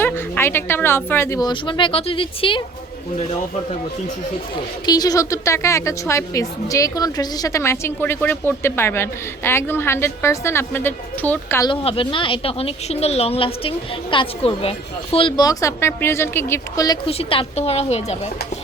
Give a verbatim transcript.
আর এটা একটা আমরা অফার দিব। সুমন ভাই কত দিচ্ছি? এটা অফার থাকবে তিনশো সত্তর তিনশো সত্তর টাকা একটা ছয় পিস, যে কোনো ড্রেসের সাথে ম্যাচিং করে করে পরতে পারবেন। একদম হান্ড্রেড পার্সেন্ট আপনাদের ঠোঁট কালো হবে না, এটা অনেক সুন্দর লং লাস্টিং কাজ করবে। ফুল বক্স আপনার প্রিয়জনকে গিফট করলে খুশি তাত্তহরা হয়ে যাবে।